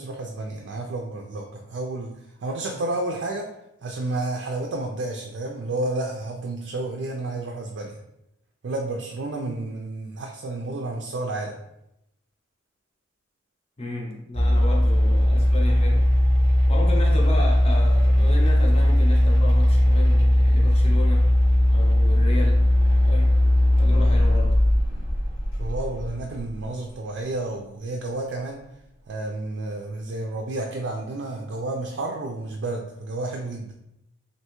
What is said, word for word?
روح اسبانيا، انا عارف لو لو كان اول، انا ما رضيتش اختار اول حاجه عشان ما حلاوتها ما تضيعش، فاهم اللي هو لا هفضل متشوق ليها ان انا عايز اروح اسبانيا. بيقول لك برشلونه من من احسن المدن على مستوى العالم. امم لا انا برضه اسبانيا حلو. وممكن نحضر بقى آه، بما اننا في المانيا ممكن نحضر بقى ماتش كمان لبرشلونه او الريال. آه، تجربه حلوه برضه. واو، هناك المناظر الطبيعيه وهي جواها كمان آم، زي الربيع كده، عندنا جواها مش حر ومش برد، جواها حلو جدا.